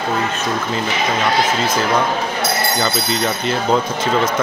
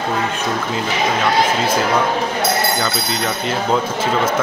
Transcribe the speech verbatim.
कोई शुल्क नहीं लगता। यहाँ पे फ्री सेवा यहाँ पे दी जाती है। बहुत अच्छी व्यवस्था